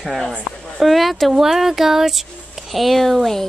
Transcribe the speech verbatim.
Caraway. We're at the Warragulch Caraway.